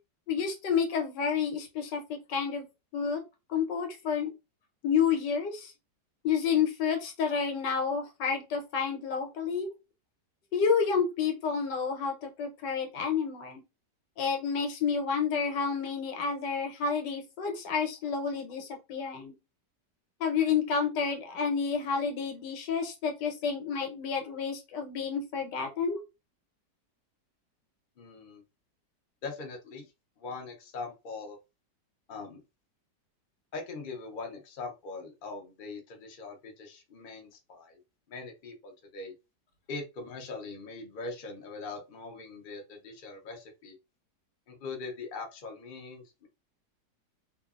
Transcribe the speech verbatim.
We used to make a very specific kind of fruit compote for New Year's, using fruits that are now hard to find locally. Few young people know how to prepare it anymore. It makes me wonder how many other holiday foods are slowly disappearing. Have you encountered any holiday dishes that you think might be at risk of being forgotten? Mm, definitely. One example, um, I can give you one example of the traditional British mince pie. Many people today eat commercially made version without knowing the traditional recipe included the actual means,